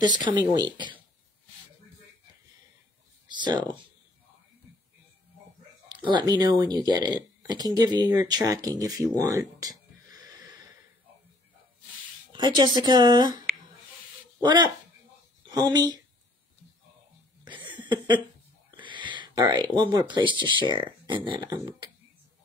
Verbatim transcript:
this coming week. So, let me know when you get it. I can give you your tracking if you want. Hi, Jessica. What up, homie? Alright, one more place to share, and then I'm